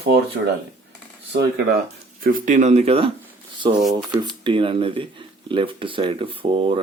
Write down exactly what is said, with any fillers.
Four చూడాలి. So ఇక్కడ fifteen ఉంది కదా, సో ఫిఫ్టీన్ అనేది లెఫ్ట్ సైడ్, ఫోర్